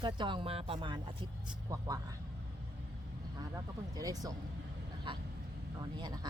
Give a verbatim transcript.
ก็จองมาประมาณอาทิตย์กว่าๆนะคะแล้วก็เพิ่งจะได้ส่งนะคะตอนนี้นะคะ